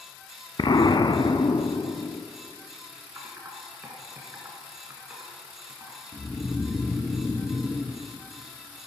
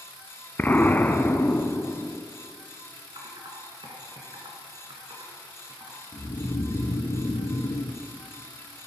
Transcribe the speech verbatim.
(no speech)